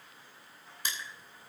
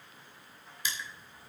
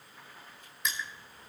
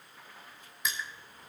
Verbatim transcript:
(no speech)